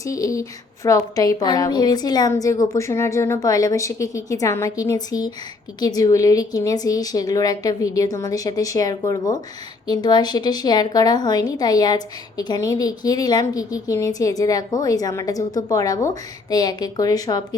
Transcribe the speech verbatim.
এই ফ্রকটাই পরাবো। ভেবেছিলাম যে গোপোষণার জন্য পয়লা বৈশাখে কী কী জামা কিনেছি, কী কী জুয়েলারি কিনেছি সেগুলোর একটা ভিডিও তোমাদের সাথে শেয়ার করব, কিন্তু আর সেটা শেয়ার করা হয়নি। তাই আজ এখানেই দেখিয়ে দিলাম কী কী কিনেছি। এই যে দেখো, এই জামাটা যেহেতু পরাবো তাই এক এক করে সব